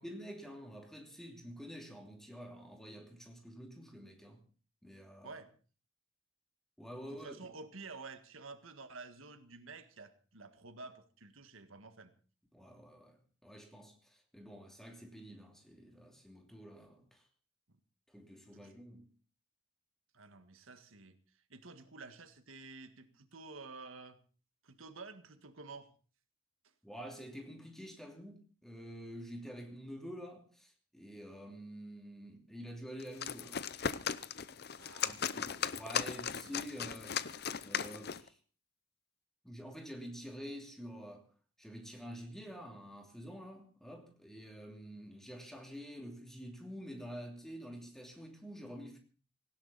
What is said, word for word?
Et le mec, hein, après, tu sais, tu me connais, je suis un bon tireur, hein. En vrai, il y a peu de chances que je le touche, le mec, hein. Mais euh, Ouais. ouais, De toute ouais, façon, ouais. au pire, ouais, tire un peu dans la zone du mec, il y a la proba pour que tu le touches est vraiment faible. Ouais, ouais, ouais. Ouais, je pense. Mais bon, c'est vrai que c'est pénible, hein. C'est, là, ces motos, là, pff, truc de sauvage. Ah non, mais ça, c'est. Et toi, du coup, la chasse, c'était t'es plutôt, euh, plutôt bonne, plutôt comment? Ouais, ça a été compliqué, je t'avoue. Euh, j'étais avec mon neveu, là, et, euh, et il a dû aller à l'eau. Ouais, tu sais, euh, euh, j'ai- en fait, j'avais tiré sur, euh, j'avais tiré un gibier là, un faisan là, hop, et euh, j'ai rechargé le fusil et tout, mais dans la, tu sais, dans l'excitation et tout, j'ai remis le fusil.